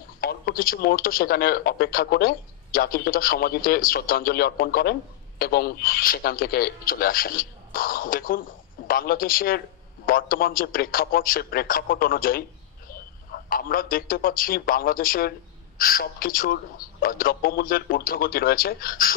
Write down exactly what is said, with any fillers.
অল্প কিছু মুহূর্ত সেখানে অপেক্ষা করে জাতির পিতার সমাধিতে শ্রদ্ধাঞ্জলি অর্পণ করেন এবং সেখান থেকে চলে আসেন। দেখুন, বাংলাদেশের বর্তমান যে প্রেক্ষাপট, সেই প্রেক্ষাপট অনুযায়ী আমরা দেখতে পাচ্ছি বাংলাদেশের সবকিছুর দ্রব্যমূল্যের ঊর্ধ্বগতি রয়েছে।